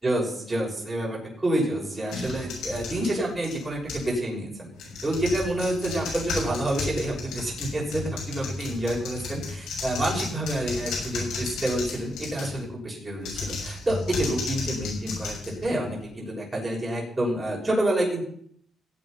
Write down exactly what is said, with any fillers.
জোস, জোস। এই ব্যাপারটা খুবই জোস যে আসলে অ্যা দিন শেষে আপনি যেকোনো একটাকে বেছেই নিয়েছেন। এবং যেটা মনে হচ্ছে যে আপনার জন্য ভালো হবে সেটাই আপনি বেছে নিয়েছেন। আপনি ব্যাপারটা এনজয় করেছেন। আ মানসিকভাবে আ অ্যাকচুয়ালি একটু স্টেবল ছিলেন। এটা আসলে খুব বেশি জরুরি ছিল। তো এই যে রুটিনকে মেইনটেইন করার ক্ষেত্রে অনেকে কিন্তু দেখা যায় যে একদম আ ছোটবেলায় কিন